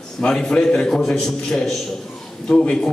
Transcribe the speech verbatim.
ma riflettere cosa è successo, dove